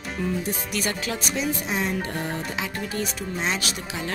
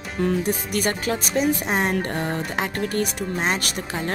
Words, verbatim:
Um, this, these are clothespins, and uh, the activity is to match the color.